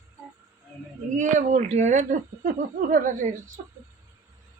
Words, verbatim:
গিয়ে উল্টি হয়ে যায় পুরোটা শেষ।